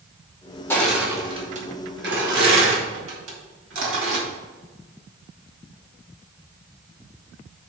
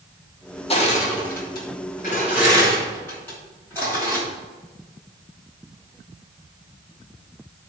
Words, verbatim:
(no speech)